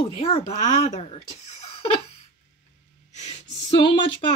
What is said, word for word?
they're bothered. So much bothered.